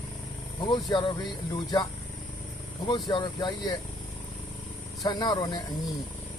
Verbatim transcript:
ဘုံဘုတ်ဆရာတော်ကြီးအလူကြဘုံဘုတ်ဆရာတော်ဘုရားကြီးရဲ့ဆန္ဒတော်နဲ့အညီ